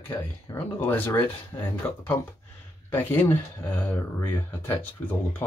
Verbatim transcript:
Okay, you're under the lazarette and got the pump back in, uh, reattached with all the